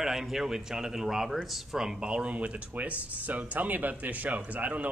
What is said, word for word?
I'm here with Jonathan Roberts from Ballroom with a Twist. So tell me about this show, because I don't know